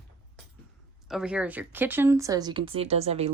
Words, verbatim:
Over here is your kitchen. So as you can see, it does have a